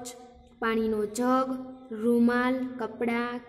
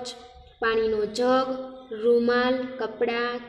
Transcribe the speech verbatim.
पाणीनो जग, रूमाल, कपड़ा,